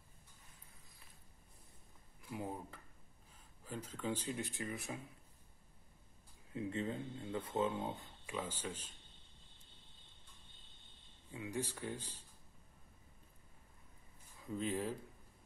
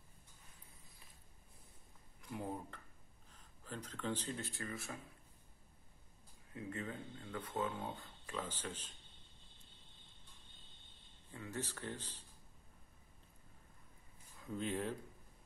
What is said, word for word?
mode when frequency distribution is given in the form of classes. In this case, we have